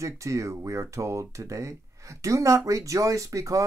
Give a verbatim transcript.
to you, we are told today. Do not rejoice because